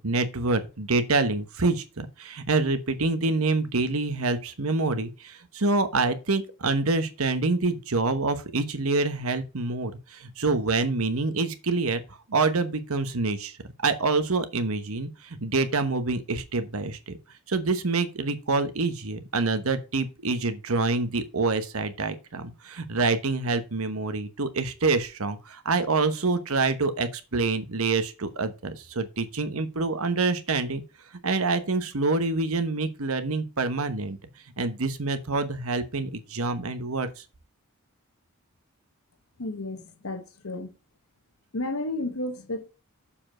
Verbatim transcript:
network, data link, physical, and repeating the name daily helps memory. So I think understanding the job of each layer help more. So when meaning is clear, order becomes natural. I also imagine data moving step by step. So this make recall easier. Another tip is drawing the O S I diagram. Writing help memory to stay strong. I also try to explain layers to others. So teaching improve understanding, and I think slow revision make learning permanent, and this method help in exam and works. Yes, that's true. Memory improves with